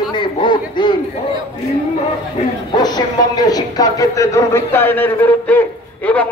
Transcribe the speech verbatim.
Vote দিন। পশ্চিমবঙ্গে শিক্ষা ক্ষেত্রে দুর্বৃত্তায়নের বিরুদ্ধে এবং